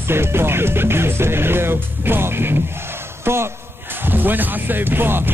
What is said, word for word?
Say fuck, you say yeah, fuck, fuck. When I say fuck.